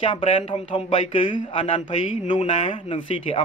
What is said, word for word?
cha brand thông thông bay cứ anh anh phí Nuna nâng si thì